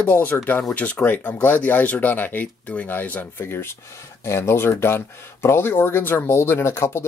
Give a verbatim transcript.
eyeballs are done, which is great. I'm glad the eyes are done. I hate doing eyes on figures. And those are done. But all the organs are molded in a couple